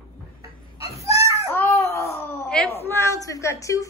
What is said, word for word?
It floats! Oh! It floats. We've got two